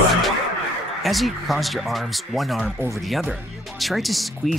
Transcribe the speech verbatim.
As you cross your arms one arm over the other, try to squeeze